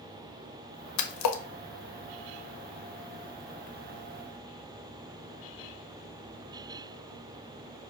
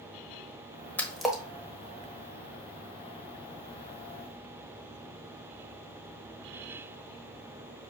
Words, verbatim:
(no speech)